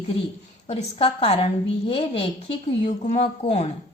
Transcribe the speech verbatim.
Three. और इसका कारण भी है रैखिक युग्म कोण।